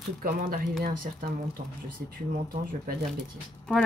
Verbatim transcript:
tout commande arriver à un certain montant. Je sais plus le montant, je ne veux pas dire de bêtises. Voilà.